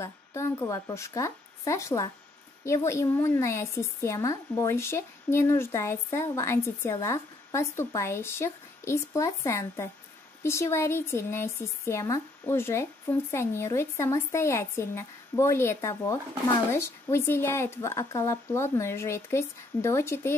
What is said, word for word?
тонкого пушка сошла. Его иммунная система больше не нуждается в антителах, поступающих из плаценты. Пищеварительная система уже функционирует самостоятельно. Более того, малыш выделяет в околоплодную жидкость до четырёх